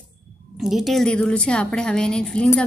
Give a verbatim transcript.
Detail दीधेलुं छे। आपणे हवे एने फिलिंग द